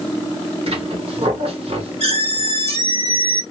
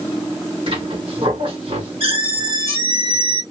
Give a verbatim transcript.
(no speech)